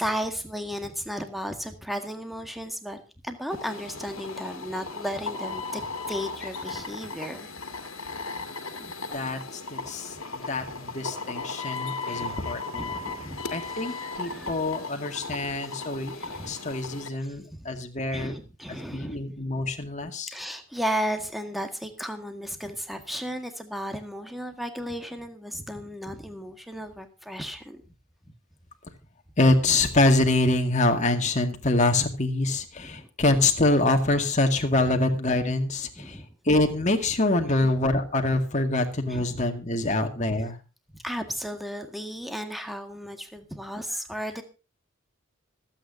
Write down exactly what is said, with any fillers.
Precisely, and it's not about suppressing emotions, but about understanding them, not letting them dictate your behavior. That's this that distinction is important. I think people understand stoi- stoicism as very as being emotionless. Yes, and that's a common misconception. It's about emotional regulation and wisdom, not emotional repression. It's fascinating how ancient philosophies can still offer such relevant guidance. It makes you wonder what other forgotten wisdom is out there. Absolutely, and how much we've lost or the